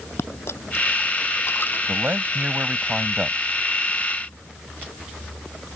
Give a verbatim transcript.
The ledge near where we climbed up.